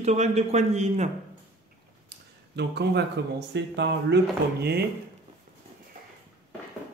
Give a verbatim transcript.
thorax de Kuan Yin. Donc on va commencer par le premier.